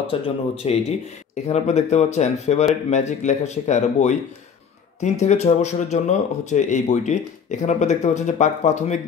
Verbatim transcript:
বাচ্চার জন্য হচ্ছে এটি। এখানে আপনারা দেখতে পাচ্ছেন ফেভারিট ম্যাজিক লেখা শেখার বই, তিন থেকে ছয় বছরের জন্য হচ্ছে এই বইটি। এখানে আপনারা দেখতে পাচ্ছেন যে প্রাক প্রাথমিক